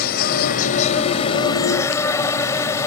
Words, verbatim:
(no speech)